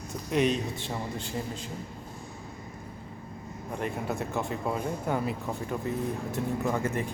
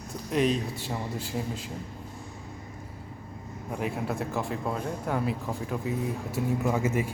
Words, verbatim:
তো এই হচ্ছে আমাদের সেই মেশিন, আর এইখানটাতে কফি পাওয়া যায়। তা আমি কফি টফি হয়তো নিব, আগে দেখি।